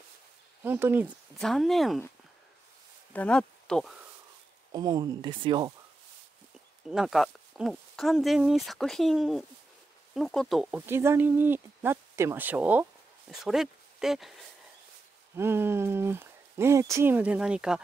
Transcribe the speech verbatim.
本当に残念だなと思うんですよ。なんかもう完全に作品のこと置き去りになってましょう。それってうーんねチームで何か